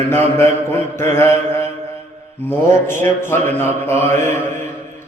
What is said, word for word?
ਨਾ ਬੈਕੁੰਠ ਹੈ, ਮੋਕਸ਼ ਫਲ ਨਾ ਪਾਏ।